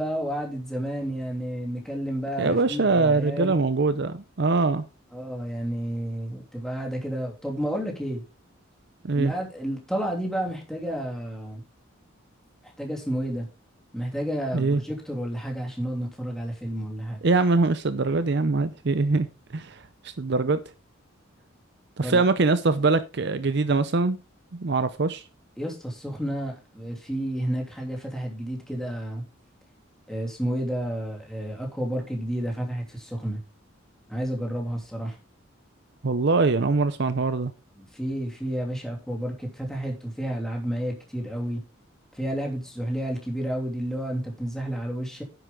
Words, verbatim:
بقى وقعدة زمان يعني نكلم يا بقى في باشا الرجالة عيال. موجودة اه. اه يعني تبقى قاعدة كده. طب ما اقول لك ايه، ايه. القعد- الطلعة دي بقى محتاجة محتاجة اسمه ايه ده، محتاجة ايه بروجيكتور ولا حاجة عشان نقعد نتفرج على فيلم ولا حاجة. ايه يا عم، هو مش للدرجة دي يا عم، عادي، في ايه؟ مش للدرجة دي. طب في طب اماكن يا اسطى في بالك جديدة مثلا ما اعرفهاش؟ يا اسطى السخنة، في هناك حاجة فتحت جديد كده، آه، اسمه ايه ده، آه، اكوا بارك جديدة فتحت في السخنة، عايز اجربها الصراحة. والله انا اول مرة اسمع الحوار ده. في في يا باشا اكوا بارك اتفتحت وفيها العاب مائية كتير قوي. فيها لعبة الزحلية الكبيرة قوي دي، اللي هو انت بتنزحلق على وشك